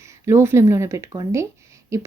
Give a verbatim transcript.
లో ఫ్లేమ్లోనే పెట్టుకోండి.